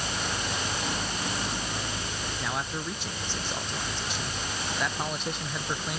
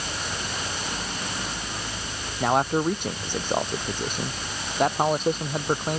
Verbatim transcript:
Now, after reaching his exalted position, that politician had proclaimed